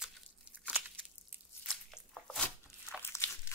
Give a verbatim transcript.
(no speech)